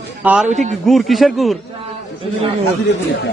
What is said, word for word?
আর ওইটা গুড় কিসের গুড়?